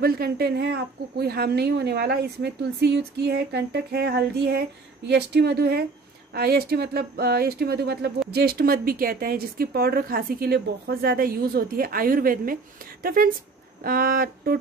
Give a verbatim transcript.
Herbal content है, आपको कोई हार्म नहीं होने वाला। इसमें तुलसी यूज की है, कंटक है, हल्दी है, यष्टि मधु है। यष्टि मतलब यष्टि मधु मतलब वो ज्येष्ठ मध भी कहते हैं, जिसकी पाउडर खांसी के लिए बहुत ज़्यादा यूज़ होती है आयुर्वेद में। तो फ्रेंड्स टोटल